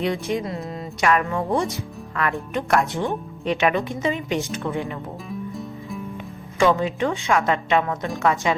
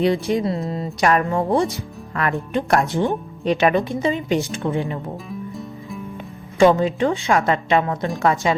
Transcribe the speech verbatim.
দিয়েছি চার মগজ আর একটু কাজু, এটারও কিন্তু আমি পেস্ট করে নেব। টমেটো সাত আটটা মতন কাঁচা